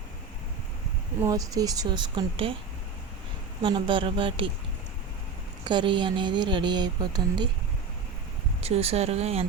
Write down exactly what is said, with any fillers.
మూత తీసి చూసుకుంటే మన బర్రబాటి కర్రీ అనేది రెడీ అయిపోతుంది. చూసారుగా ఎంత